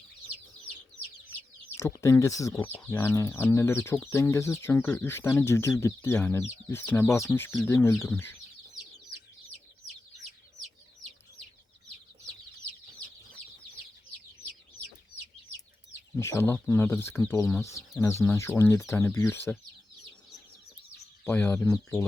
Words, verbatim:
Çok dengesiz korku. Yani anneleri çok dengesiz çünkü üç tane civciv gitti yani. Üstüne basmış, bildiğin öldürmüş. İnşallah bunlarda bir sıkıntı olmaz. En azından şu on yedi tane büyürse bayağı bir mutlu olur.